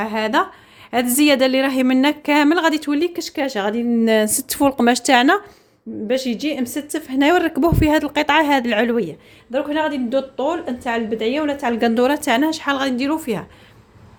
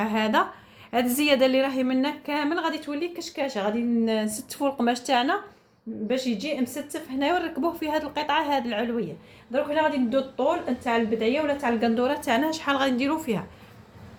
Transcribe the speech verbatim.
هذا هاد الزياده اللي راهي منا كامل غادي تولي كشكاشه. غادي نستفوا القماش تاعنا باش يجي مستف هنا ونركبوه في هذه القطعه هذه العلويه. دروك هنا غادي ندو الطول نتاع البدعيه ولا تاع القندوره تاعنا شحال غادي نديرو فيها.